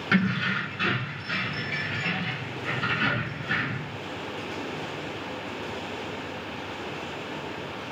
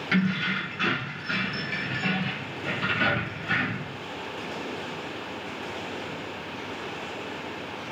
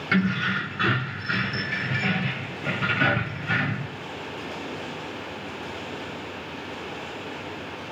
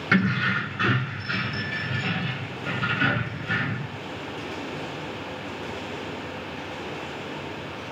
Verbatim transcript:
(no speech)